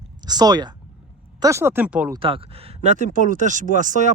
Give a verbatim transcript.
Soję. Też na tym polu, tak. Na tym polu też była soja